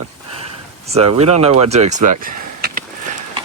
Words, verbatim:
So we don't know what to expect.